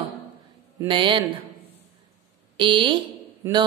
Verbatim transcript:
नयन ए न